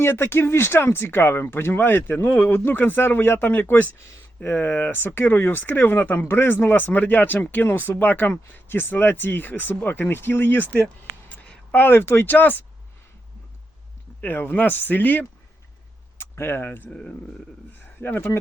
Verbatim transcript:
таким віщам цікавим, понімаєте? Ну, одну консерву я там якось е, сокирою вскрив, вона там бризнула смердячим, кинув собакам, ті селеці, їх собаки не хотіли їсти. Але в той час е, в нас в селі, е, я не пам'ятаю,